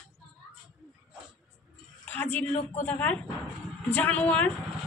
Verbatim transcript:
ফাজিল লোক কোথাকার, জানোয়ার।